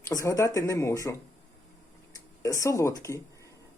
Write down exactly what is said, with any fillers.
Згадати не можу. Солодкий.